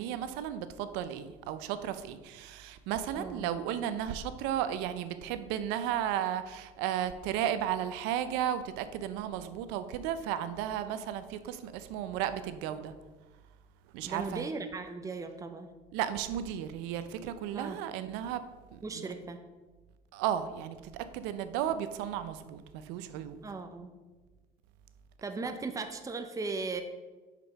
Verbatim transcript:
هي مثلا بتفضل ايه او شاطره في ايه. مثلا لو قلنا انها شاطره يعني بتحب انها تراقب على الحاجه وتتاكد انها مظبوطه وكده، فعندها مثلا في قسم اسمه مراقبه الجوده. مش ده عارفه مدير عندي يعتبر. لا مش مدير، هي الفكره اه كلها انها مشرفة. اه يعني بتتاكد ان الدواء بيتصنع مظبوط ما فيهوش عيوب. اه طب ما بتنفع تشتغل في